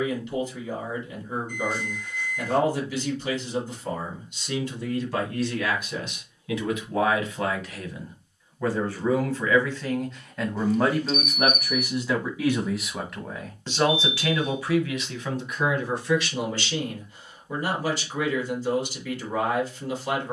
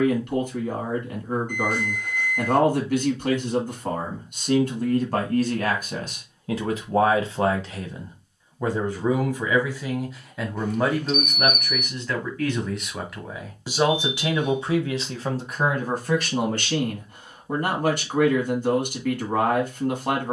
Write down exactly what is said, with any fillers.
and poultry yard and herb garden and all the busy places of the farm seemed to lead by easy access into its wide-flagged haven, where there was room for everything and where muddy boots left traces that were easily swept away. Results obtainable previously from the current of a frictional machine were not much greater than those to be derived from the flight of a